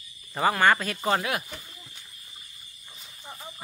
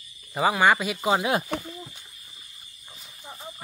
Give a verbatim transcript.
ระวังหมาไปเห็ดก่อนเด้อ